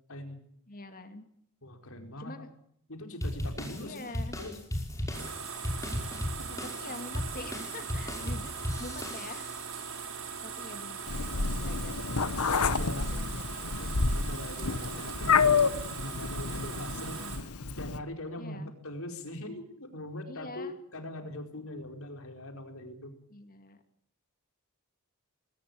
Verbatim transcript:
Iya kan. Wah keren banget. Cuman, itu cita-cita aku sih. Iya. Tapi ya mumet sih. Mumet ya. Tapi ya setiap hari kayaknya yeah. mumet terus sih. Mumet yeah. tapi kadang ada hobinya, ya udahlah ya namanya hidup. Iya.